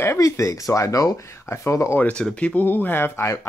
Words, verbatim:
everything. So I know I fill the order to the people who have, I,